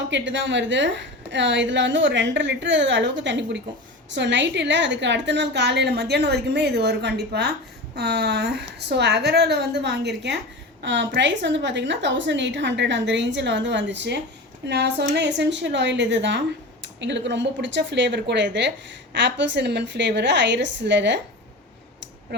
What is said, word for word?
Packet தான் வருது. இதில் வந்து ஒரு ரெண்டரை லிட்டரு அளவுக்கு தண்ணி பிடிக்கும். ஸோ நைட்டில் அதுக்கு அடுத்த நாள் காலையில் மத்தியானம் வரைக்குமே இது வரும் கண்டிப்பாக. ஸோ அகராவில் வந்து வாங்கியிருக்கேன். ப்ரைஸ் வந்து பார்த்திங்கன்னா தௌசண்ட் எயிட் ஹண்ட்ரட் அந்த ரேஞ்சில் வந்து வந்துச்சு. நான் சொன்ன எசென்ஷியல் ஆயில் இது தான். எங்களுக்கு ரொம்ப பிடிச்ச ஃப்ளேவர் கூட இது, ஆப்பிள் சின்னமன் ஃப்ளேவரு, ஐரிஸ் சில்லரு.